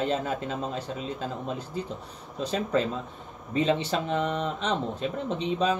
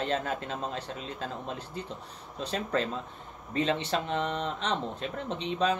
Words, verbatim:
kaya natin ang mga Israelita na umalis dito. So siyempre, ma bilang isang uh, amo, siyempre mag-iibang